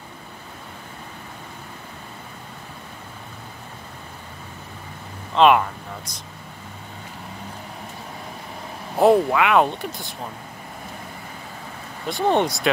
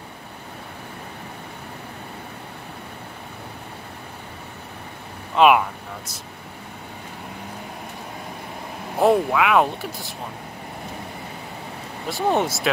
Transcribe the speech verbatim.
Aw, oh, nuts. Oh, wow, look at this one. This one looks different.